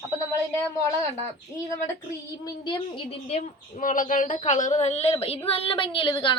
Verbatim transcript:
അപ്പൊ നമ്മളിതിന്റെ മുള കണ്ട ഈ നമ്മുടെ ക്രീമിന്റെയും ഇതിന്റെയും മുളകളുടെ കളറ് നല്ല ഇത് നല്ല ഭംഗിയല്ലേ ഇത് കാണാൻ.